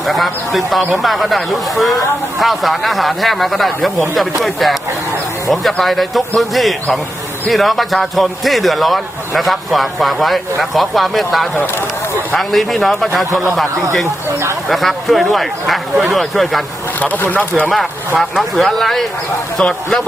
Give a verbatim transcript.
นะครับติดต่อผมมาก็ได้หรือซื้อข้าวสารอาหารแห้งมาก็ได้เดี๋ยวผมจะไปช่วยแจกผมจะไปในทุกพื้นที่ของพี่น้องประชาชนที่เดือดร้อนนะครับฝากฝากไว้นะขอความเมตตาเถอะทางนี้พี่น้องประชาชนลำบากจริงๆนะครับช่วยด้วยนะช่วยด้วยช่วยกันขอบพระคุณน้องเสือมากฝากน้องเสือไลฟ์สดแล้ว